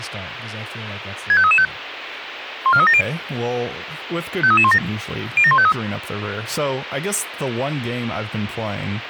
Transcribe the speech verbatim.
start because I feel like that's the right thing. Okay, well, with good reason, usually bring up the rear. So I guess the one game I've been playing